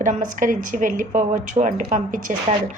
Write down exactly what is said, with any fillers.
నమస్కరించి వెళ్ళిపోవచ్చు అంటూ పంపించేస్తాడు.